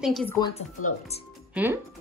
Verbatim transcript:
think is going to float? Hmm?